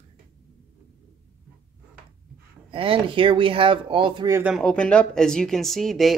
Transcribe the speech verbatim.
And here we have all three of them opened up. As you can see, they